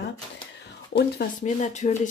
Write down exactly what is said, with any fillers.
Und was mir natürlich